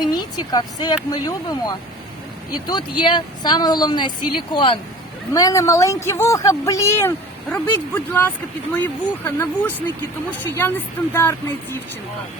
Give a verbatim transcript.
В Ніціках все як ми любимо. І тут є саме головне силікон. В мене маленькі вуха, блін! Робіть, будь ласка, під мої вуха навушники, тому що я нестандартна дівчинка.